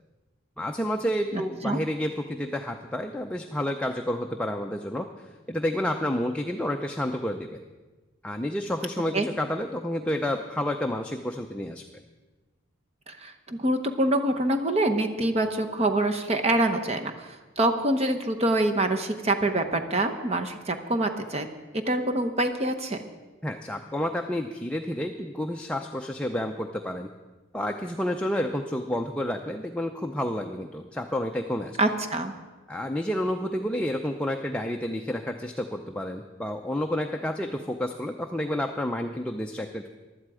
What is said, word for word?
মাঝে, মাঝে একটু আচ্ছা। বাহিরে গিয়ে প্রকৃতিতে হাঁটাটা এটা বেশ ভালোই কার্যকর হতে পারে আমাদের জন্য। এটা দেখবেন আপনার মনকে কিন্তু অনেকটা শান্ত করে দিবে। আর নিজের শখের সময় ওকে। কিছু কাটালে তখন কিন্তু এটা ভালো একটা মানসিক প্রশান্তি নিয়ে আসবে। তো গুরুত্বপূর্ণ ঘটনা হলে নেতিবাচক খবর আসলে এড়ানো যায় না। তখন যদি দ্রুত এই মানসিক চাপের ব্যাপারটা, মানসিক চাপ কমাতে চায়, এটার কোনো উপায় কি আছে? হ্যাঁ, চাপ কমাতে আপনি ধীরে, ধীরে একটু গভীর শ্বাস-প্রশ্বাসের ব্যায়াম করতে পারেন। বা কিছুক্ষণের জন্য এরকম চোখ বন্ধ করে রাখলে দেখবেন খুব ভালো লাগবে কিন্তু। চাপটা অনেকটাই কমে আসবে। আচ্ছা। আর নিজের অনুভূতিগুলি এরকম কোনো একটা ডায়েরিতে লিখে রাখার চেষ্টা করতে পারেন। বা অন্য কোনো একটা কাজে একটু ফোকাস করলে তখন দেখবেন আপনার মাইন্ড কিন্তু ডিস্ট্রাক্টেড